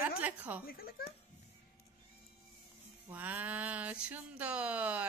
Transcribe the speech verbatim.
হাত লেখো লেখো লেখো ওয়াও সুন্দর।